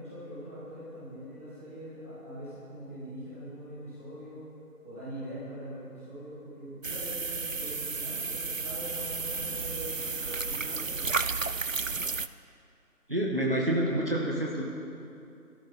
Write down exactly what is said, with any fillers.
Hecho que otros actores también en la serie a, a veces como que dirigen algunos episodios o dan ideas para los episodios, porque me imagino que muchas veces